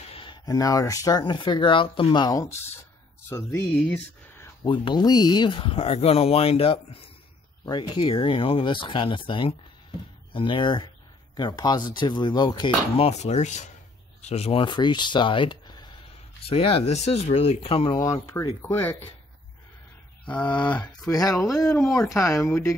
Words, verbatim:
And now we're starting to figure out the mounts. So these, we believe, are going to wind up right here, you know, this kind of thing. And they're going to positively locate the mufflers. So there's one for each side. So yeah, this is really coming along pretty quick. Uh, if we had a little more time, we did